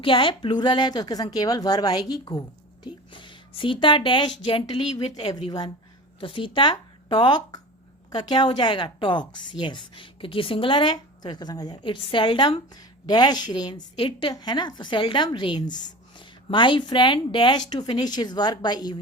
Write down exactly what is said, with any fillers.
क्या है, प्लूरल है, तो उसके संग केवल वर्ब आएगी गो। ठीक, Sita dash gently with everyone, तो सीता टॉक का क्या हो जाएगा, टॉक्स, यस, क्योंकि सिंगुलर है तो इसका संग आ जाएगा। It's seldom dash rains, it है ना, तो seldom rains. My friend dash to finish his work by evening,